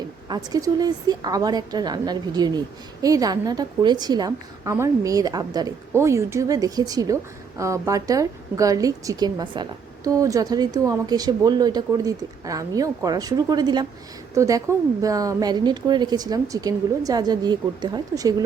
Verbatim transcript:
আজকে চলে এসেছি আবার একটা রান্নার ভিডিও নিয়ে। এই রান্নাটা করেছিলাম আমার মেয়ের আবদারে। ও ইউটিউবে দেখেছিল বাটার গার্লিক চিকেন মশলা, তো যথারীতি আমাকে এসে বললো এটা করে দিতে, আর আমিও করা শুরু করে দিলাম। তো দেখো ম্যারিনেট করে রেখেছিলাম চিকেনগুলো, যা যা দিয়ে করতে হয়, তো সেগুলো